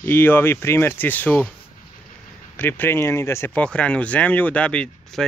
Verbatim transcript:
i ovi primjerci su pripremljeni da se pohrane u zemlju da bi